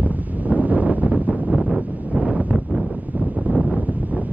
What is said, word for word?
(no speech)